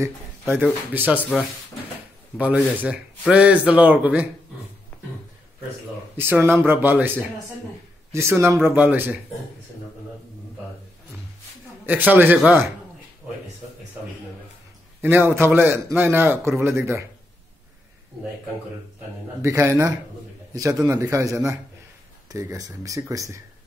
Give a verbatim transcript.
তাই তো বিশ্বাস বা ভালো যাইছে প্রেজ দ্য লর্ড কবি প্রেজ দ্য লর্ড ঈশ্বর নাম রা ভালো হইছে যিশু নাম রা ভালো হইছে এক সাল হইছে বা ওই এক সাল ইনে উঠা বলে না না কর বলে দিগদার নাই কাম করে তানে না বিখায় না ইচ্ছা তো না বিখাইছে না ঠিক আছে বেশি কইছি